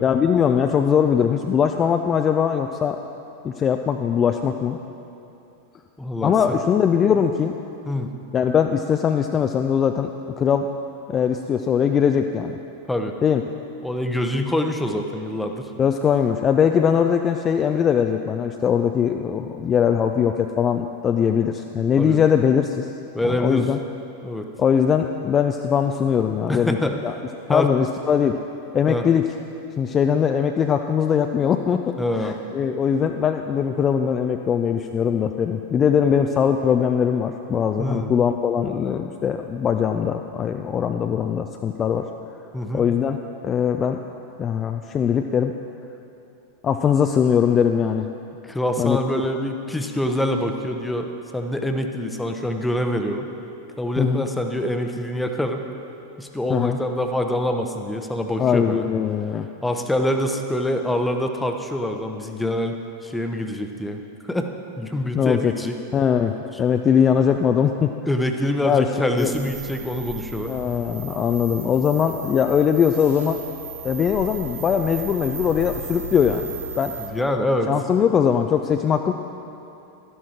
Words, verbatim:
Ya bilmiyorum ya, çok zor bir durum. Hiç bulaşmamak mı acaba, yoksa bir şey yapmak mı, bulaşmak mı? Vallahi Ama sen... şunu da biliyorum ki Hı. yani ben istesem de istemesem de o zaten kral eğer istiyorsa oraya girecek yani. Tabii. Değil mi? Oraya gözünü koymuş o zaten yıllardır. Göz koymuş. Ya belki ben oradayken şey emri de verecek bana. İşte oradaki yerel halkı yok et falan da diyebilir. Yani ne Tabii. diyeceği de belirsiz. Verebilir. O yüzden, evet. o yüzden ben istifamı sunuyorum ya. Derim ki, ya pardon istifa değil. Emeklilik. Şimdi şeyden de emeklilik hakkımızı da yakmayalım. Evet. O yüzden ben derim kralım, ben emekli olmayı düşünüyorum da derim. Bir de derim benim sağlık problemlerim var bazı. Hani kulağım falan, işte bacağımda, oramda buramda sıkıntılar var. Hı hı. O yüzden e, ben yani şimdilik derim affınıza sığınıyorum derim yani. Kral sana yani, böyle bir pis gözlerle bakıyor, diyor sen de emekliliği, sana şu an görev veriyorum. Kabul etmezsen diyor emekliliğini yakarım. Hiçbir olmaktan da faydalanamazsın diye sana bakıyor Aynen. böyle. Askerler de böyle aralarında tartışıyorlar, lan bizim general şeye mi gidecek diye. Gümbürtüye mi gidecek? He, emekliliği yanacak mı adam? Emekliliği mi yanacak, kellesi mi gidecek, onu konuşuyorlar. Ha, anladım. O zaman ya öyle diyorsa o zaman ya beni o zaman baya mecbur mecbur oraya sürüklüyor yani. Ben yani evet. şansım yok o zaman. Çok seçim hakkım